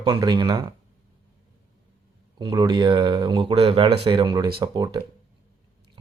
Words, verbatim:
பண்ணுறீங்கன்னா உங்களுடைய உங்கள் கூட வேலை செய்கிறவங்களுடைய சப்போர்ட்டு